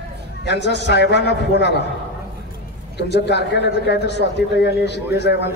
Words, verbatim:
यांचा साहेबांना फोन आला, तुमचं कारखान्याचं काय तर स्वातीताई आणि शिंदे साहेबांचं